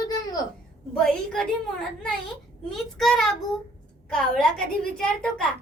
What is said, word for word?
बैल कधी म्हणत नाही मीच का राबू. कावळा कधी विचारतो का